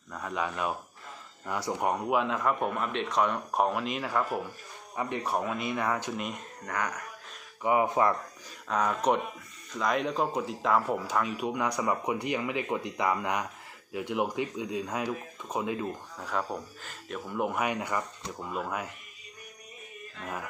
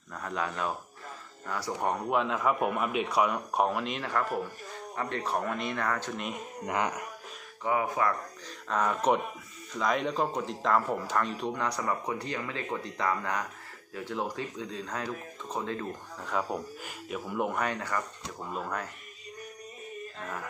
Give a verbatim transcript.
นะฮะร้านเรานะส่งของทุกวันนะครับผมอัปเดตของของวันนี้นะครับผมอัปเดตของวันนี้นะฮะชุดนี้นะฮะก็ฝากอ่ากดไลค์แล้วก็กดติดตามผมทาง YouTube นะสำหรับคนที่ยังไม่ได้กดติดตามนะเดี๋ยวจะลงคลิปอื่นๆให้ทุกทุกคนได้ดูนะครับผมเดี๋ยวผมลงให้นะครับเดี๋ยวผมลงให้นะ